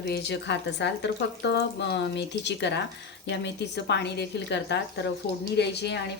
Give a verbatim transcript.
Veg खात असाल तर फक्त मेथीची करा. या मेथीचं पाणी देखील करतात. तर फोडणी द्यायची आणि